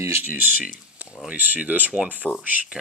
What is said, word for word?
to use C? Well, you see this one first.